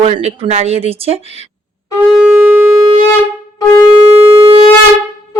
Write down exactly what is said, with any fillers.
একটু নাড়িয়ে দিচ্ছে।